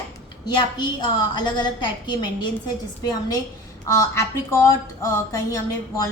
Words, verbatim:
ये आपकी अलग अलग टाइप की मेंडियंस है जिसपे हमने एप्रिकॉट, कहीं हमने वॉल